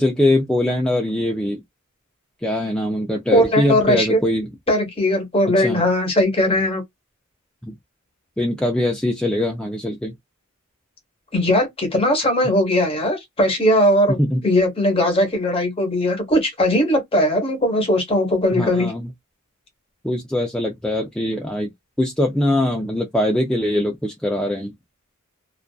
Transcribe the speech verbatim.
जबकि पोलैंड और ये भी, क्या है नाम उनका, टर्की पोलैंड या और फिर ऐसा रशिया। कोई। टर्की और अच्छा। पोलैंड, हाँ सही कह रहे हैं आप। तो इनका भी ऐसे ही चलेगा आगे चल के। यार कितना समय हो गया यार, रशिया और ये अपने गाजा की लड़ाई को भी, यार कुछ अजीब लगता है यार मेरे को, मैं सोचता हूँ तो कभी कभी। हाँ, कुछ तो ऐसा लगता है यार कि आई कुछ तो अपना मतलब फायदे के लिए ये लोग कुछ करा रहे हैं।